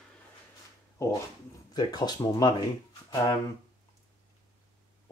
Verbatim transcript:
or they cost more money, um,